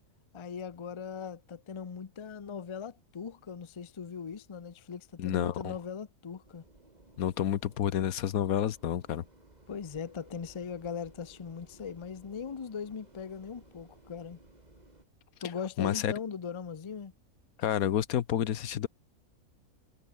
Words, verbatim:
Aí agora tá tendo muita novela turca. Eu não sei se tu viu isso na Netflix, tá tendo muita Não, novela turca. não tô muito por dentro dessas novelas não, cara. Pois é, tá tendo isso aí, a galera tá assistindo muito isso aí, mas nenhum dos dois me pega nem um pouco, cara. Tu gosta aí Uma série, então do doramazinho, né? cara, eu gostei um pouco de assistir